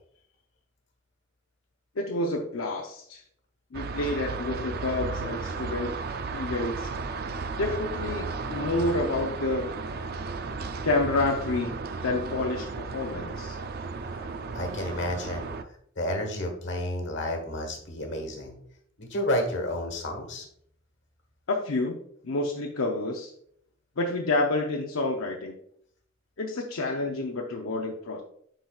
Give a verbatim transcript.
It was a blast. We played at local pubs and student events. Definitely more about the camaraderie than polished performance. I can imagine. The energy of playing live must be amazing. Did you write your own songs? A few, mostly covers, but we dabbled in songwriting. It's a challenging but rewarding process.